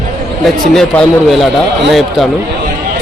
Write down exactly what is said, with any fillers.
అంటే చిన్న పదమూడు వేలాట అన్న చెప్తాను.